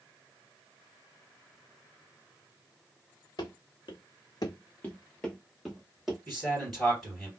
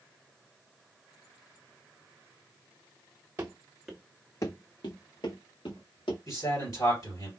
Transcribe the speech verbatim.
Be sad and talk to him.